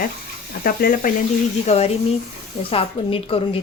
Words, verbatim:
आता आपल्याला पहिल्यांदा ही जी गवारी मी साफ नीट करून घेतली